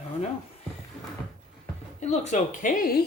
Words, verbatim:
I don't know. It looks okay.